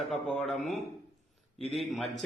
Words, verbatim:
పోవడము ఇది మధ్య